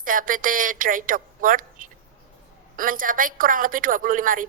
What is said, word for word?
D H P T Dry Dock World mencapai kurang lebih dua puluh lima ribu.